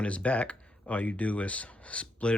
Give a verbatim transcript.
On his back, all you do is split it